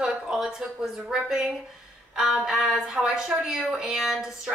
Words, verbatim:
All it took was ripping um, as how I showed you and stretching.